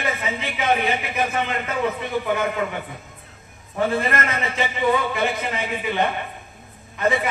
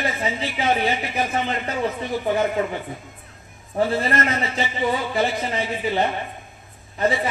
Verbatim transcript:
ಸಂಜೆಗೆ ಅವ್ರು ಎಷ್ಟು ಕೆಲಸ ಮಾಡ್ತಾರೆ ವಸ್ತುಗೂ ಪಗಾರ ಕೊಡ್ಬೇಕು. ಒಂದು ದಿನ ನನ್ನ ಚೆಕ್ ಕಲೆಕ್ಷನ್ ಆಗಿದ್ದಿಲ್ಲ, ಅದಕ್ಕೆ